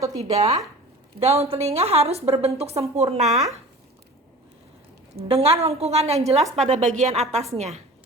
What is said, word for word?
atau tidak, daun telinga harus berbentuk sempurna dengan lengkungan yang jelas pada bagian atasnya.